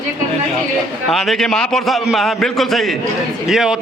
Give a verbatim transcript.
हाँ देखिए महापौर साहब बिल्कुल सही, ये होता